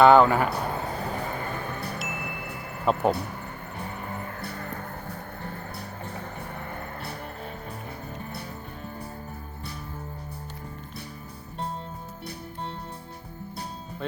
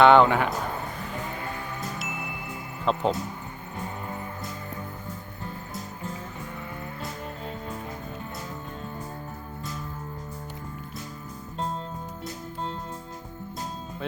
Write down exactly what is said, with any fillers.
ข้าวนะฮะครับผม